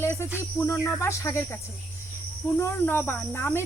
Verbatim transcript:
এসেছি পুনর্নবা শাকের কাছে। পুনর্নবা নামে